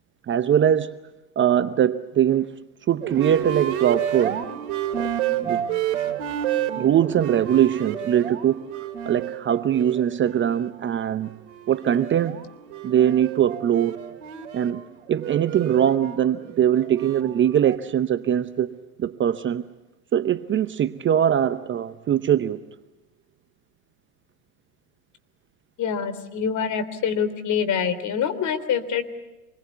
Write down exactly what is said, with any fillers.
as well as uh, that they should create a, like a proper rules and regulations related to uh, like how to use Instagram and what content they need to upload, and if anything wrong then they will taking the legal actions against the, the person, so it will secure our uh, future youth. Yes, you are absolutely right. You know, my favorite